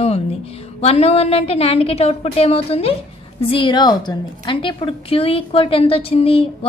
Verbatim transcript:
ఉంది. One one అంటే NAND gate output ఏమవుతుంది, జీరో అవుతుంది. అంటే ఇప్పుడు క్యూ ఈక్వల్ టు ఎంత వచ్చింది,